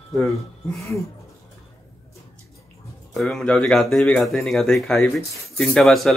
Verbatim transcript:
मुझे गाधे भी गाधे नहीं गाधे खाइबी तीन टा बाज